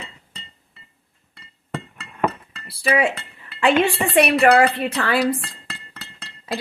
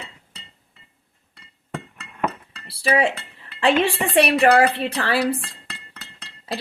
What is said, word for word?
I stir it. I use the same jar a few times.